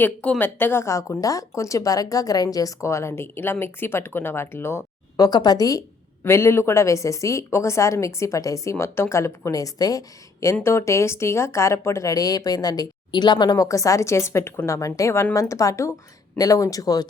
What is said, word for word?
ఎక్కువ మెత్తగా కాకుండా కొంచెం బరగ్గా గ్రైండ్ చేసుకోవాలండి. ఇలా మిక్సీ పట్టుకున్న వాటిలో ఒక పది వెల్లుల్లి కూడా వేసేసి ఒకసారి మిక్సీ పట్టేసి మొత్తం కలుపుకునేస్తే ఎంతో టేస్టీగా కారపొడి రెడీ అయిపోయిందండి. ఇలా మనం ఒక్కసారి చేసి పెట్టుకున్నామంటే వన్ మంత్ పాటు నిల్వ ఉంచుకోవచ్చు.